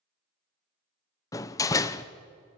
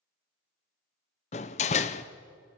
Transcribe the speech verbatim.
(no speech)